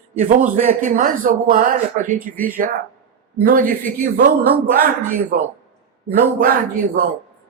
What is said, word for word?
E vamos ver aqui mais alguma área para a gente vigiar. Não edifique em vão, não guarde em vão. Não guarde em vão.